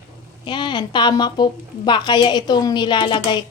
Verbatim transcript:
Yan, tama po ba kaya itong nilalagay